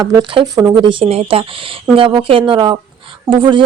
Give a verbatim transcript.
upload খাই ফোনো করেছি না এটা গাবো কেন রক বুফুর